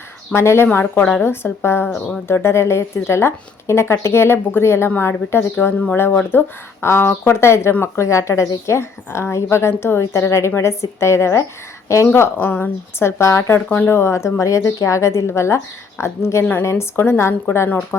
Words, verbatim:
ಮನೇಲೇ ಮಾಡ್ಕೊಡೋರು. ಸ್ವಲ್ಪ ದೊಡ್ಡವರೆಲ್ಲ ಇರ್ತಿದ್ರಲ್ಲ, ಇನ್ನು ಕಟ್ಟಿಗೆಯಲ್ಲೇ ಬುಗುರಿ ಎಲ್ಲ ಮಾಡಿಬಿಟ್ಟು ಅದಕ್ಕೆ ಒಂದು ಮೊಳೆ ಹೊಡೆದು ಕೊಡ್ತಾಯಿದ್ರು ಮಕ್ಳಿಗೆ ಆಟ ಆಡೋದಕ್ಕೆ. ಇವಾಗಂತೂ ಈ ಥರ ರೆಡಿಮೇಡೇ ಸಿಗ್ತಾ ಇದ್ದಾವೆ. ಹೆಂಗೋ ಸ್ವಲ್ಪ ಆಟ ಆಡ್ಕೊಂಡು ಅದು ಮರೆಯೋದಕ್ಕೆ ಆಗೋದಿಲ್ವಲ್ಲ, ಅದಕ್ಕೆ ನೆನೆಸ್ಕೊಂಡು ನಾನು ಕೂಡ ನೋಡ್ಕೊಂಡು